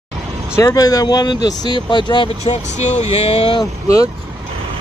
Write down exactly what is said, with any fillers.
So everybody that wanted to see if I drive a truck still, yeah, look,